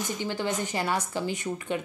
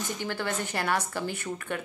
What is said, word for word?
city में तो वैसे शहनाज कम ही शूट करती